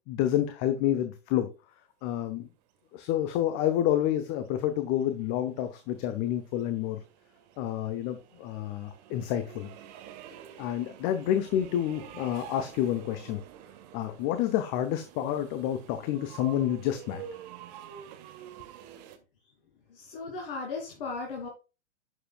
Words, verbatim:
doesn't help me with flow. um, so so I would always uh, prefer to go with long talks which are meaningful and more uh, you know uh, insightful. And that brings me to uh, ask you one question. Uh, what is the hardest part about talking to someone you just met? So the hardest part about